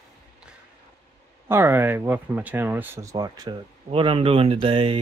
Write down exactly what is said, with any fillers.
Alright, welcome to my channel. This is LockChuck. What I'm doing today